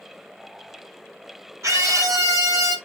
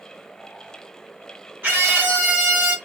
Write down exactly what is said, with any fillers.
(no speech)